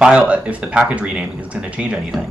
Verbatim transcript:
file, if the package renaming is going to change anything.